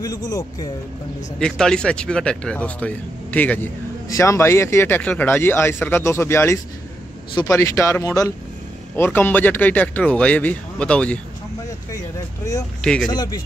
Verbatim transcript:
बिल्कुल ओके है कंडीशन। इकतालीस एचपी का ट्रैक्टर है दोस्तों ये। ठीक है जी श्याम भाई, एक ये ट्रैक्टर खड़ा जी आयसर का दो सौ बयालीस सुपर स्टार मॉडल और कम बजट का ही ट्रैक्टर होगा ये भी, बताओ जी। कम बजट का ही है ट्रैक्टर। ठीक है जी।